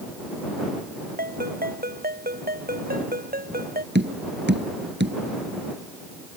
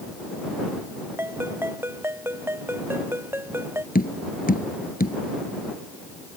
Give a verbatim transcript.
(no speech)